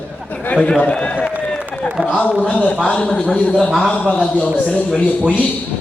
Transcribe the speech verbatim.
Nagore parliament வெளியிருக்கிற Mahatma Gandhi அவங்க சிலைக்கு வெளியே போய்